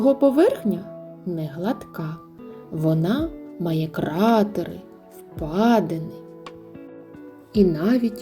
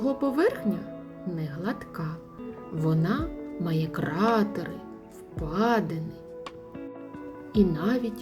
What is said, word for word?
Його поверхня не гладка, вона має кратери, впадини і навіть